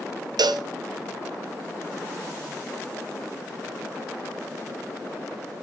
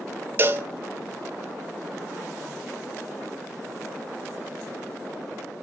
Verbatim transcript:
(no speech)